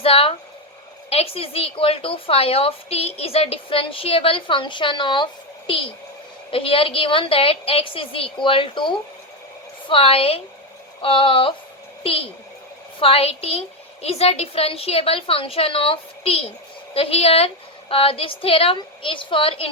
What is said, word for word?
The x is equal to phi of t is a differentiable function of t. Here given that x is equal to phi of t. Phi t is a differentiable function of t. So here uh, this theorem is for